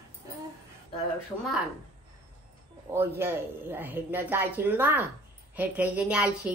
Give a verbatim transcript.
Suman. Oh, yeah, na dahil na. Hetre din ay